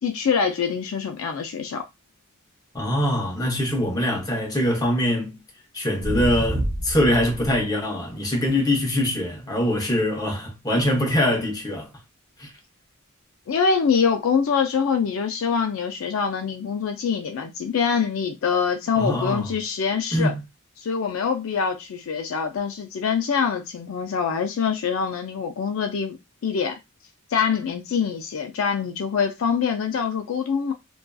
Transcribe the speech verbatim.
地区来决定是什么样的学校。哦，那其实我们俩在这个方面选择的策略还是不太一样啊。你是根据地区去选，而我是呃完全不 care 地区啊。因为你有工作之后，你就希望你的学校能离工作近一点嘛。即便你的，像我不用去哦，实验室，所以我没有必要去学校。但是即便这样的情况下，我还是希望学校能离我工作地地点家里面近一些，这样你就会方便跟教授沟通嘛。